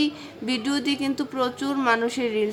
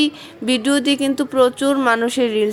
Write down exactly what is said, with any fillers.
ভিডিওতে কিন্তু প্রচুর মানুষের রিলস